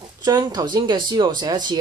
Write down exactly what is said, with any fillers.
將頭先嘅思路寫一次。